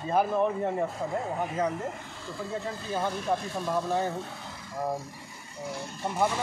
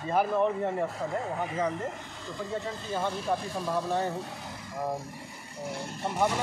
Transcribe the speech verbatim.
बिहार में और भी अन्य स्थल है, वहाँ ध्यान दें। तो पर्यटन की यहाँ भी काफ़ी संभावनाएँ हुई संभावना